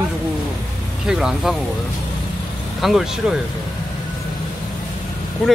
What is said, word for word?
주고 케이크를 안 사 먹어요. 단 걸 싫어해요. 저.